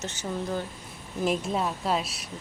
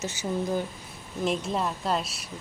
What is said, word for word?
সুন্দর মেঘলা আকাশ,